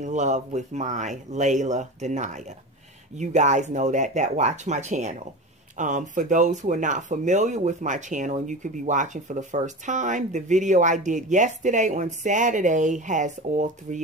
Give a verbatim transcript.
in love with my Layla Denia. You guys know that, that watch my channel. Um, for those who are not familiar with my channel and you could be watching for the first time, the video I did yesterday on Saturday has all three